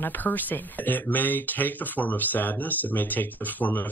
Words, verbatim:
a person. It may take the form of sadness. It may take the form of